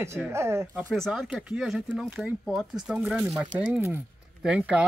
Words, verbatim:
É. É. Apesar que aqui a gente não tem potes tão grandes, mas tem, tem carne.